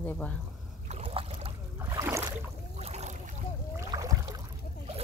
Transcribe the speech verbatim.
'Di ba?